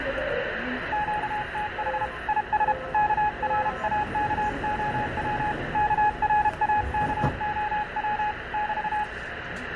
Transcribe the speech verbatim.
(no speech)